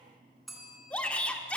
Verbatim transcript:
What are you